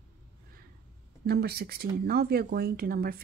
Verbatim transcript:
Number sixteen. Now we are going to number